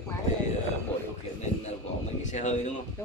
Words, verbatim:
thì bộ điều khiển nên có mấy cái xe hơi đúng không?